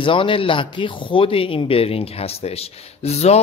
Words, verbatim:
میزان لقی خود این برینگ هستش.